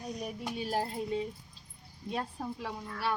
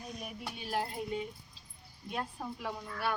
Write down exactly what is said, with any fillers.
राहिले दिल्लीला राहिले, गॅस संपला म्हणून गाव